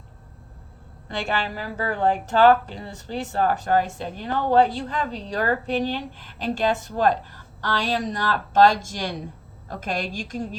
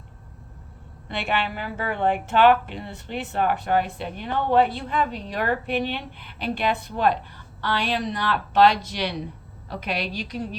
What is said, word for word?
Like, I remember, like, talking to this police officer. I said, you know what? You have your opinion, and guess what? I am not budging. Okay? You can... You